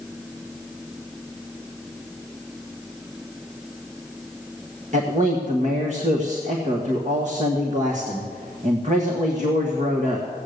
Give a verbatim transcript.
At length the mayor's hoofs echoed through all Sunday Glaston, and presently George rode up.